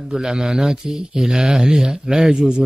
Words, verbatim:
الأمانات إلى أهلها. لا يجوز